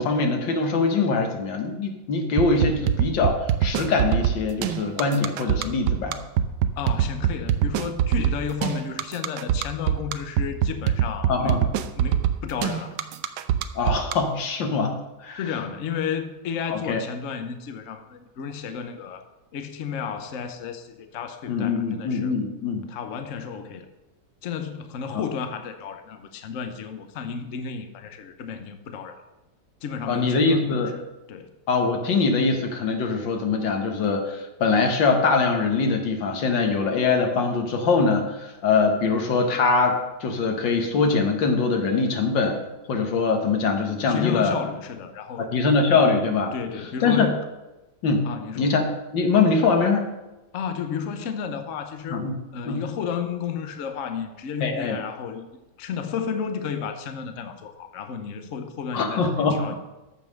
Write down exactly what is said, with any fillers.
方面能推动社会进步还是怎么样？你你给我一些就是比较实感的一些就是观点或者是例子吧。啊，行，可以的。比如说具体的一个方面就是现在的前端工程师基本上没、啊、没不招人了。啊，是吗？是这样的，因为 A I 做前端已经基本上， okay. 比如你写个那个 H T M L、C S S、JavaScript 代码，真的是，嗯嗯，它完全是 OK 的。现在可能后端还在招人，但是我前端已经，我看 LinkedIn 反正是这边已经不招人了，基本上。啊，你的意思？对。啊，我听你的意思，可能就是说怎么讲，就是本来需要大量人力的地方，现在有了 A I 的帮助之后呢，呃，比如说它就是可以缩减了更多的人力成本。或者说怎么讲，就是降低了效率，是的，然后提升了效率，对吧？对对。但是，嗯啊，你讲，你妈妈你说完没事？啊，就比如说现在的话，其实、嗯、呃、嗯、一个后端工程师的话，你直接用 A I，、哎、然后真的分分钟就可以把前端的代码做好，然后你后后端你再调。